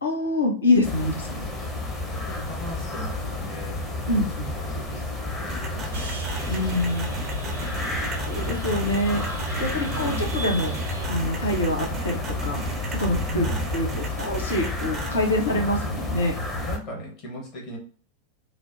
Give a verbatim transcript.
ああ、いいですねいいですね。で、話すんで、うんうん。うーん。いいですよね。逆にこうちょっとでも、あの態度があったりとか、外の空気吸うと少しこう改善されますもんね。なんかね、気持ち的に